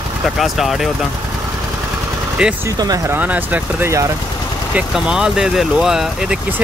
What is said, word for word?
धक्का स्टार्ट है उदा। इस चीज़ तो मैं हैरान है इस ट्रैक्टर दे यार कि कमाल दे दे लोहा है ये किसी